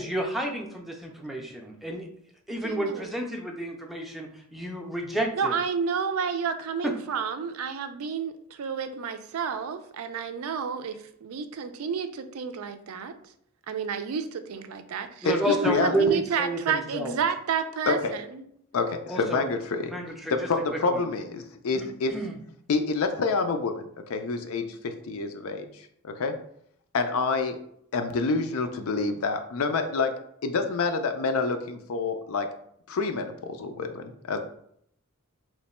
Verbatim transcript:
You're hiding from this information, and even when presented with the information, you reject no, it. No, I know where you're coming from. I have been through it myself, and I know if we continue to think like that, I mean, I used to think like that, we continue to attract exact that person. Okay, okay. So Mango Tree, Mango Tree the, pro the problem one. is, is if, if, let's say I'm a woman, okay, who's age fifty years of age, okay, and I am delusional to believe that no matter, like, it doesn't matter that men are looking for like premenopausal women, as